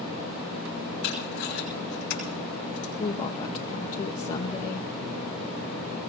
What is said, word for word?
Move on to it someday.